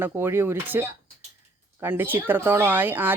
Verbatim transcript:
കോഴിയെ ഉരിച്ച് കണ്ടിച്ച് ഇത്രത്തോളം ആയി.